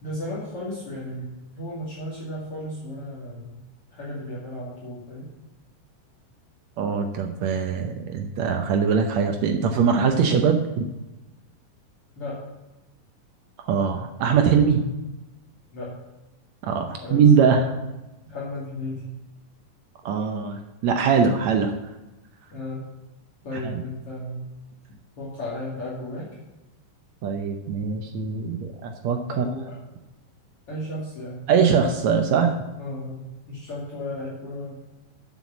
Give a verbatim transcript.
نزلات خالص، ويعني هو ما اتشهرش بيها خالص، ولا الحاجة اللي بيعملها على طول، فاهم؟ اه طب آه، انت خلي بالك حيرتني، انت في مرحلة الشباب. لا. اه احمد حلمي. لا اه مين خالص. بقى؟ محمد هنيدي. اه لا، حلو حلو. آه. طيب حلو. انت توقع لاعب بقى جواك. طيب ماشي، اتفكر. او اي شخص يعني. اي شخص صح. اه، مش شرط ولا لعيب كورة.